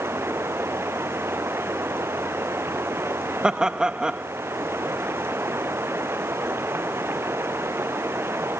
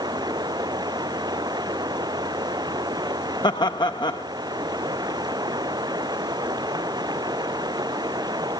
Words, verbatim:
(no speech)